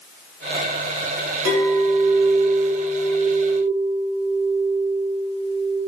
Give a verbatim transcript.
(no speech)